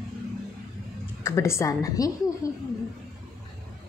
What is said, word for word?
kepedesan.